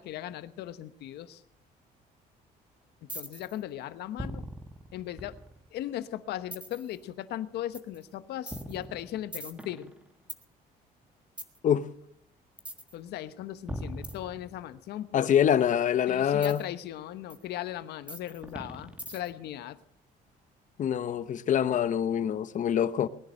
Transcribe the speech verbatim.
quería ganar en todos los sentidos. Entonces ya cuando le iba a dar la mano, en vez de... Él no es capaz, el doctor le choca tanto eso que no es capaz y a traición le pega un tiro. Uf. Entonces ahí es cuando se enciende todo en esa mansión. Así de la nada, de la nada. Sí, a traición, no quería darle la mano, se rehusaba. Eso era dignidad. No, pues que la mano, uy, no, está muy loco.